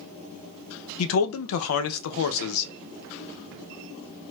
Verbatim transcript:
He told them to harness the horses.